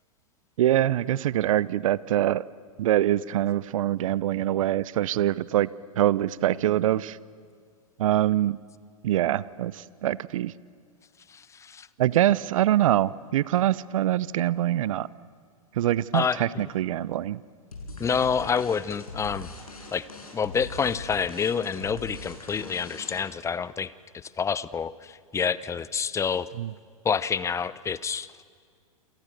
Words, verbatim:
Yeah, I guess I could argue that uh, that is kind of a form of gambling in a way, especially if it's like totally speculative. Um, yeah, that's that could be. I guess I don't know. Do you classify that as gambling or not? Because like it's not Uh, technically gambling. no, I wouldn't. Um, like, well, Bitcoin's kind of new and nobody completely understands it. I don't think it's possible yet because it's still fleshing out its